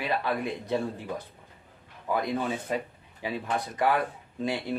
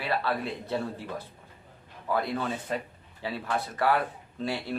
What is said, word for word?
मेरा अगले जन्म दिवस पर। और इन्होंने यानी भारत सरकार ने इन